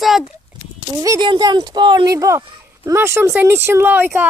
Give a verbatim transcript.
të në videon të më të parë mi bo ma shumë se njëqind lajka.